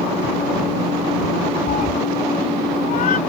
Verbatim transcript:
(no speech)